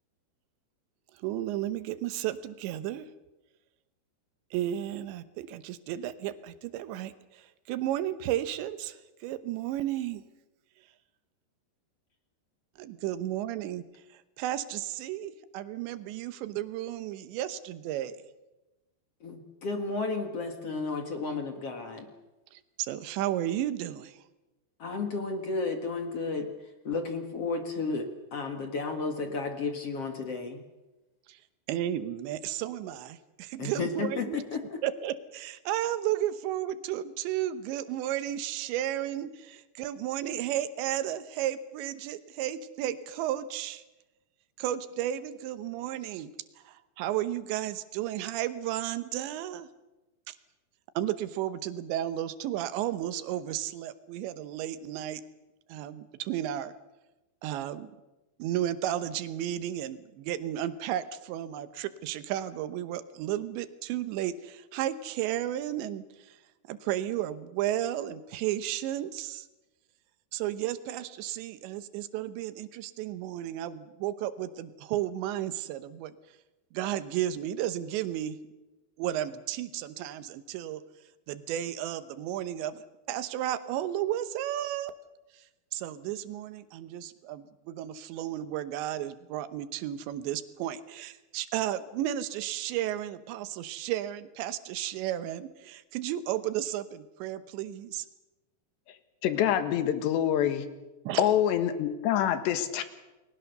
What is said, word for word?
Hold on, let me get myself together. And I think I just did that. Yep, I did that right. Good morning, patients. Good morning. Good morning. Pastor C, I remember you from the room yesterday. Good morning, blessed and anointed woman of God. So how are you doing? I'm doing good, doing good. Looking forward to um, the downloads that God gives you on today. Amen. So am I. Good morning. I'm looking forward to them too. Good morning, Sharon. Good morning. Hey, Etta. Hey, Bridget. Hey, hey, Coach. Coach David, good morning. How are you guys doing? Hi, Rhonda. I'm looking forward to the downloads too. I almost overslept. We had a late night um, between our um, new anthology meeting and getting unpacked from our trip to Chicago. We were up a little bit too late. Hi, Karen, and I pray you are well and patience. So yes, Pastor C, it's, it's going to be an interesting morning. I woke up with the whole mindset of what God gives me. He doesn't give me what I'm to teach sometimes until the day of, the morning of. Pastor Iola, what's up? So this morning, I'm just, uh, we're going to flow in where God has brought me to from this point. Uh, Minister Sharon, Apostle Sharon, Pastor Sharon, could you open us up in prayer, please? To God be the glory. Oh, and God, this time.